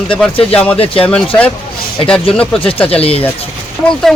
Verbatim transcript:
জানতে পারছে যে আমাদের চেয়ারম্যান সাহেব এটার জন্য প্রচেষ্টা চালিয়ে যাচ্ছে বলতে